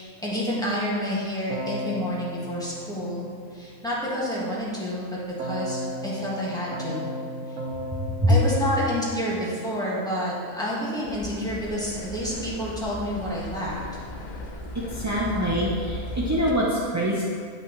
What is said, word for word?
and even iron my hair every morning before school, not because I wanted to, but because I felt I had to. I was not insecure before, but I became insecure because these people told me what I lacked. Exactly. And you know what's crazy?